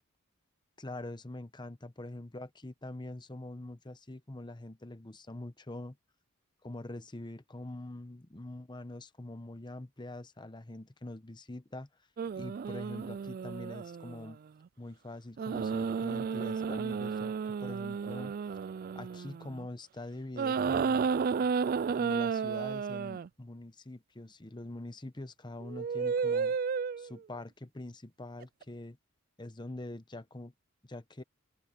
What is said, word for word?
Claro, eso me encanta. Por ejemplo, aquí también somos mucho así, como la gente le gusta mucho como recibir con manos como muy amplias a la gente que nos visita. Y por ejemplo, aquí también es como muy fácil conocer gente y hacer amigos, ya que por ejemplo, aquí como está dividido como, como las ciudades en municipios y los municipios cada uno tiene como su parque principal que es donde ya, como, ya que